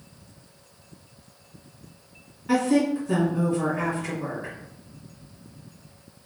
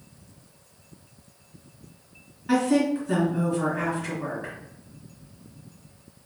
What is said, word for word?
I think them over afterward.